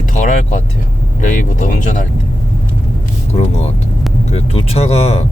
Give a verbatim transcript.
덜 할 것 같아요. 레이보다 운전할 때. 그런 것 같아. 그 두 차가